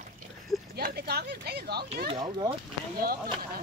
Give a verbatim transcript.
Vớt đi con, cái lấy gỗ vớt. Gỗ gớt.